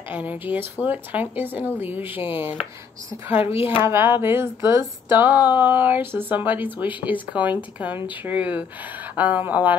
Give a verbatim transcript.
Energy is fluid. Time is an illusion. So the card we have out is the Star. So somebody's wish is going to come true. Um, a lot